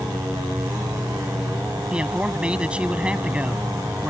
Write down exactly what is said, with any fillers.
He informed me that she would have to go.